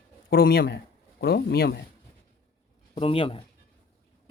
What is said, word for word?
Chromium है, chromium है, chromium है।